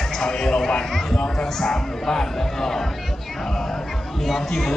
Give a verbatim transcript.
ชาวเอราวัณพี่น้องทั้งสามหมู่บ้านแล้วก็พี่น้องที่